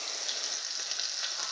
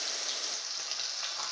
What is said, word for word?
(no speech)